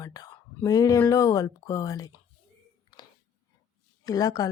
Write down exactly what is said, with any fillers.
మీడియంలో కలుపుకోవాలి. ఇలా కలు